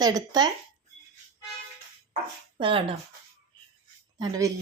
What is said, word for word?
വറുത്തെടുത്ത കണ്ടോ നല്ല വലിയ